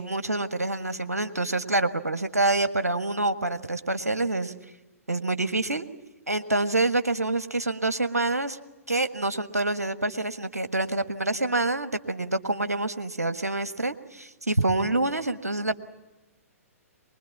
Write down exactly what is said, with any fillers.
muchas materias en la semana, entonces claro, prepararse cada día para uno o para tres parciales es, es muy difícil. Entonces lo que hacemos es que son dos semanas que no son todos los días de parciales, sino que durante la primera semana, dependiendo cómo hayamos iniciado el semestre, si fue un lunes, entonces la